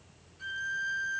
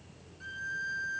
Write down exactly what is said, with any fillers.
(no speech)